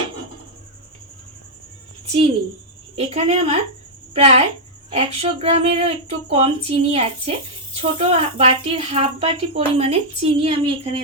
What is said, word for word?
চিনি এখানে আমার প্রায় একশো গ্রামেরও একটু কম চিনি আছে। ছোট বাটির হাফ বাটি পরিমাণে চিনি আমি এখানে